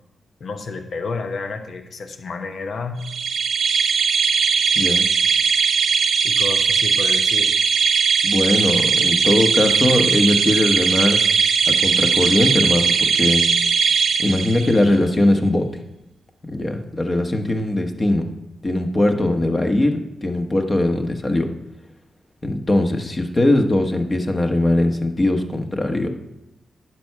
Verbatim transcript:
no se le pegó la gana, quería que sea a su manera Ya. y cosas así por decir. Bueno, en todo caso, ella quiere remar a contracorriente, hermano, porque imagina que la relación es un bote. Ya, la relación tiene un destino, tiene un puerto donde va a ir, tiene un puerto de donde salió. Entonces, si ustedes dos empiezan a remar en sentidos contrarios,